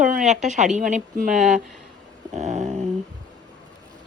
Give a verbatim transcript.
ধরনের একটা শাড়ি, মানে